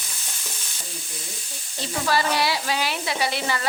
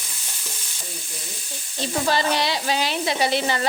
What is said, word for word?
இப்போ பாருங்க வெங்காயம் தக்காளி நல்லா